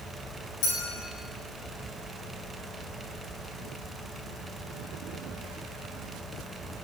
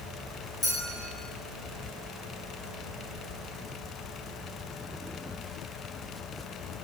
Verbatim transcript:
(no speech)